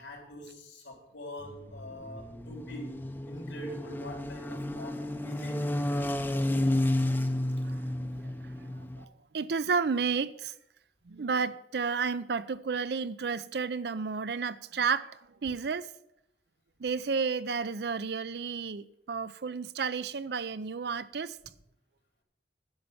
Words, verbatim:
had to support uh, to be incredible. What kind of art is it? It is a mix, but uh, I'm particularly interested in the modern abstract pieces. They say there is a really powerful installation by a new artist.